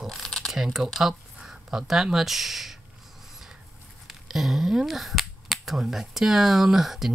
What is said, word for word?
can go up about that much. And coming back down, the